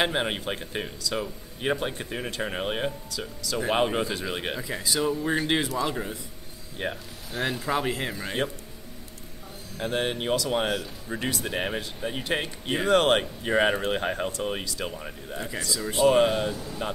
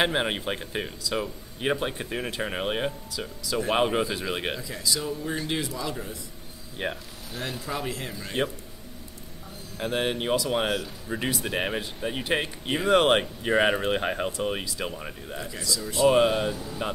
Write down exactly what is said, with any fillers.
ten mana you play Cthulhu. So you gotta play Cthulhu a turn earlier. So so then Wild Growth is really good. Okay, so what we're gonna do is Wild Growth. Yeah. And then probably him, right? Yep. And then you also want to reduce the damage that you take, even yeah. though like you're at a really high health total. You still want to do that. Okay, so, so we're still. Oh, uh, not.